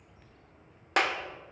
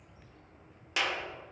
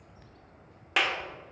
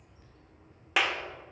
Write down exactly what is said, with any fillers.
(no speech)